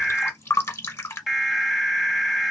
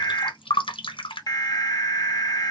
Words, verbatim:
(no speech)